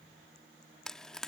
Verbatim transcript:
(no speech)